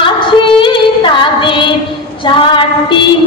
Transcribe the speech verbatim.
আছে তাদের চারটি